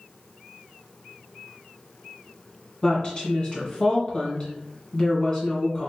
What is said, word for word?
But to Mister Falkland, there was no call.